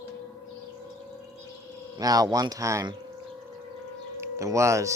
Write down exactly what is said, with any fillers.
Now, one time, there was